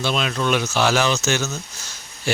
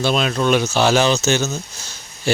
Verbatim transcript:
ശാന്തമായിട്ടുള്ളൊരു കാലാവസ്ഥയായിരുന്നു.